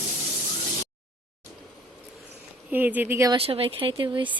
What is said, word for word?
এই যেদিকে আবার সবাই খাইতে বসছে।